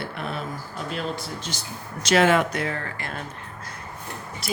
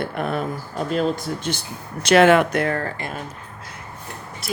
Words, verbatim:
Um, I'll be able to just jet out there and